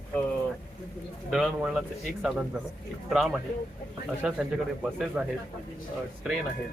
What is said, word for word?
दळणवळणाचं एक साधन झालं, एक ट्राम आहे. अशा त्यांच्याकडे बसेस आहेत, ट्रेन आहेत.